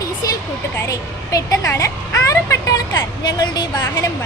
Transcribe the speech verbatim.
കൂട്ടുകാരെ, പെട്ടെന്നാണ് ആറ് പട്ടാളക്കാർ ഞങ്ങളുടെ വാഹനം